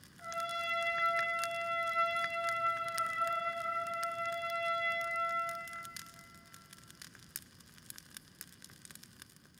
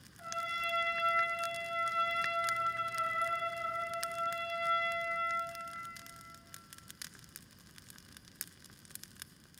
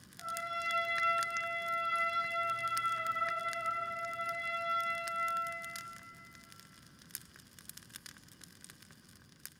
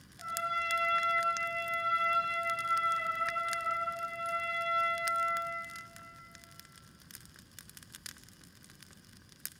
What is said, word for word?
(no speech)